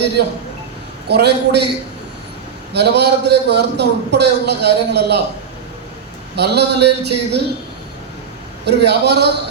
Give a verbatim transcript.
കുറേ കൂടി നിലവാരത്തിലേക്ക് ഉയർത്തുന്ന ഉൾപ്പെടെയുള്ള കാര്യങ്ങളെല്ലാം നല്ല നിലയിൽ ചെയ്ത് ഒരു വ്യാപാര